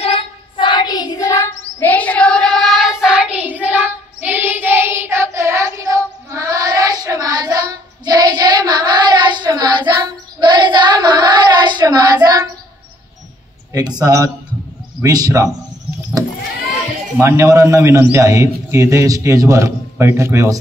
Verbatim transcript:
साठी झिजला देशगौरवासाठी झिजला दिल्लीचेही तप्त राखितो महाराष्ट्र माझा जय जय महाराष्ट्र माझा गरजा महाराष्ट्र माझा। एक साथ विश्राम। मान्यवरांना विनंती आहे की इथे स्टेजवर बैठक व्यवस्था